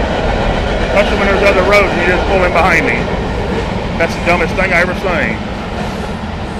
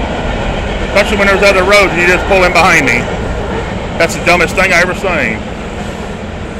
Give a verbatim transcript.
Especially when there's other roads and you just pull in behind me. That's the dumbest thing I ever seen.